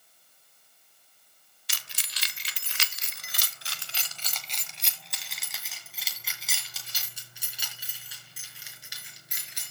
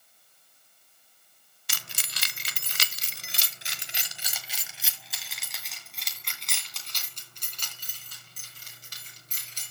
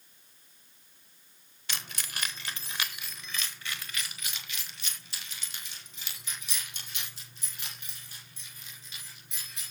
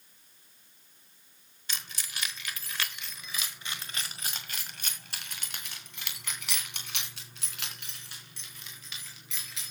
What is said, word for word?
(no speech)